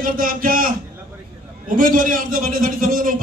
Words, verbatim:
आमच्या उमेदवारी अर्ज भरण्यासाठी सर्वजण